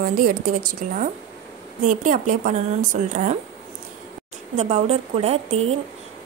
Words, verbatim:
வந்து எடுத்து வச்சுக்கலாம். இதை எப்படி அப்ளை பண்ணணும்னு சொல்கிறேன். இந்த பவுடர் கூட தேன்